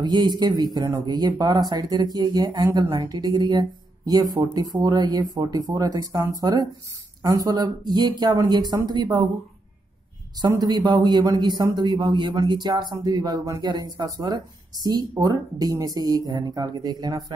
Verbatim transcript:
ये इसके विकर्ण हो गए, ये बारह साइड दे रखी है, ये एंगल नब्बे डिग्री है, ये चौवालीस है, ये चौवालीस है, तो इसका आंसर आंसर अब ये क्या बन गया, एक समद्विबाहु, समद्विबाहु ये बन गई, समद्विबाहु ये बन गई, चार समद्विबाहु बन गया। इसका स्वर सी और डी में से एक है, निकाल के देख लेना फ्रेंड।